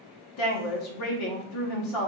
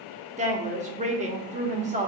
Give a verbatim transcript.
Danglars, raving, threw himself